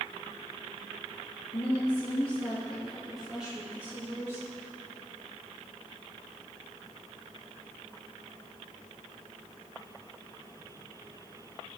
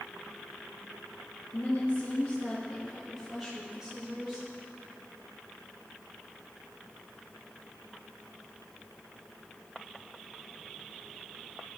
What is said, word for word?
And then it seems that they cut your flesh with the scissors.